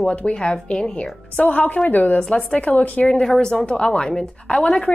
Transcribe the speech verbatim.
what we have in here. So how can we do this? Let's take a look here in the horizontal alignment. I want to create